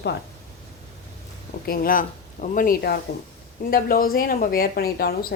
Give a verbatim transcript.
பார் ஓகேங்களா, ரொம்ப நீட்டாக இருக்கும். இந்த ப்ளவுஸே நம்ம வேர் பண்ணிட்டாலும்